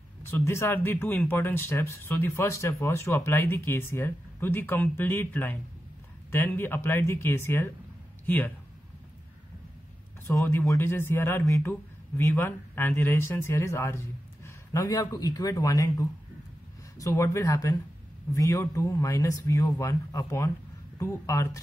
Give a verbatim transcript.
So these are the two important steps. So the first step was to apply the K C L to the complete line. Then we applied the K C L here. So the voltages here are V two, V one and the resistance here is R G. Now we have to equate one and two. So what will happen? V O two minus V O one upon two R three.